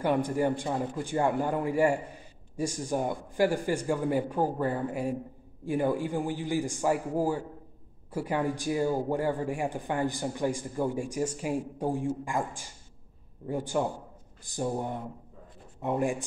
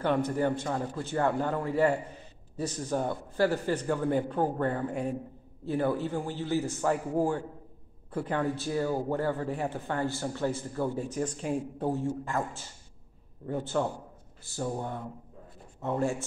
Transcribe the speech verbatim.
come to them trying to put you out. Not only that, this is a Feather Fist government program, and you know, even when you leave a psych ward, Cook County Jail or whatever, they have to find you some place to go. They just can't throw you out. Real talk. So uh, all that